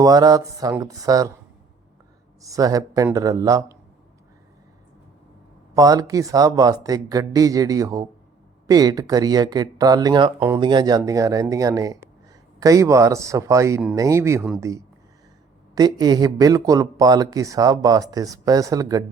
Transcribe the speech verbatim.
ਦੁਆਰਾ ਸੰਗਤਸਰ ਸਾਹਿਬ ਪਿੰਡ ਰੱਲਾ ਪਾਲਕੀ ਸਾਹਿਬ ਵਾਸਤੇ ਗੱਡੀ ਜਿਹੜੀ ਉਹ ਭੇਟ ਕਰੀ ਹੈ ਕਿ ਟਰਾਲੀਆਂ ਆਉਂਦੀਆਂ ਜਾਂਦੀਆਂ ਰਹਿੰਦੀਆਂ ਨੇ, ਕਈ ਵਾਰ ਸਫਾਈ ਨਹੀਂ ਵੀ ਹੁੰਦੀ, ਅਤੇ ਇਹ ਬਿਲਕੁਲ ਪਾਲਕੀ ਸਾਹਿਬ ਵਾਸਤੇ ਸਪੈਸ਼ਲ ਗੱਡੀ